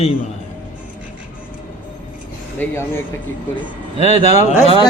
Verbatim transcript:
এই আমি একটা ক্লিক করি। এই দাঁড়াও দাঁড়াও